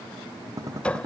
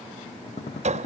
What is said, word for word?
(no speech)